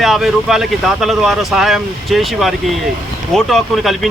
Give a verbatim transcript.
యాభై రూపాయలకి దాతల ద్వారా సహాయం చేసి వారికి ఓటు హక్కును కల్పించారు.